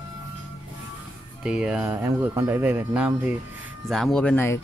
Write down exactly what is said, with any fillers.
Thì uh, em gửi con đấy về Việt Nam thì giá mua bên này